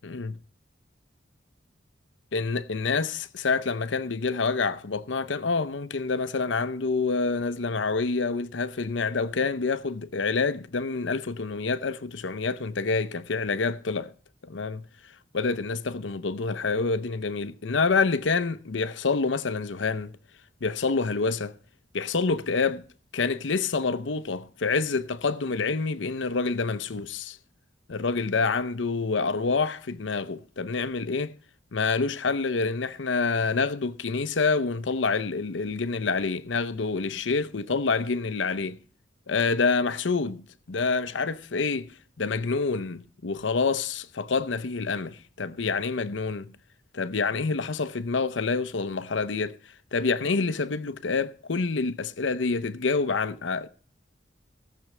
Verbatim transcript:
مم. الن- الناس ساعة لما كان بيجي لها وجع في بطنها كان اه ممكن ده مثلا عنده آه، نزلة معوية والتهاب في المعدة، وكان بياخد علاج ده من ألف وتمنمية ألف وتسعمية وانت جاي، كان في علاجات طلعت تمام. بدأت الناس تاخد المضادات الحيوية والدنيا جميل. انما بقى اللي كان بيحصل له مثلا ذهان، بيحصل له هلوسة، بيحصل له اكتئاب، كانت لسه مربوطة في عز التقدم العلمي بإن الراجل ده ممسوس، الراجل ده عنده أرواح في دماغه. طب نعمل إيه؟ مالوش حل غير ان احنا ناخده الكنيسة ونطلع ال- ال- الجن اللي عليه، ناخده للشيخ ويطلع الجن اللي عليه. آه، ده محسود، ده مش عارف ايه، ده مجنون، وخلاص فقدنا فيه الامل. طب يعني ايه مجنون؟ طب يعني ايه اللي حصل في دماغه خلاه يوصل للمرحلة ديت؟ طب يعني ايه اللي سبب له اكتئاب؟ كل الاسئلة ديت تتجاوب عن